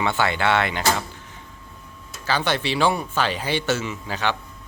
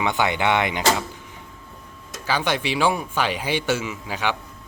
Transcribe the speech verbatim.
มาใส่ได้นะครับการใส่ฟิล์มต้องใส่ให้ตึงนะครับ